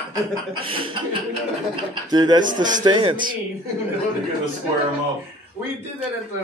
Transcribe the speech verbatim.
Dude, that's the stance. We're gonna square them up. We did that at the